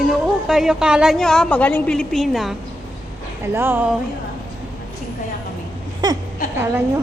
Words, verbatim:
Oo, kayo kala nyo ah, magaling Pilipina. Hello. Ching kaya kami. Kala nyo.